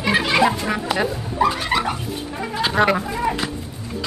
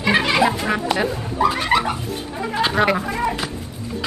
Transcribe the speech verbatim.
Nah, nah, nah. Grabe na.